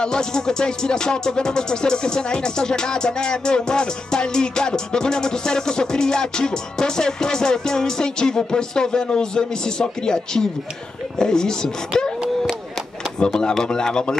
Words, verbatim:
Lógico que eu tenho inspiração, tô vendo meus parceiros crescendo aí nessa jornada, né, meu mano, tá ligado? Bagulho é muito sério que eu sou criativo. Com certeza eu tenho um incentivo, pois estou vendo os M C só criativo. É isso. Vamos lá, vamos lá, vamos lá.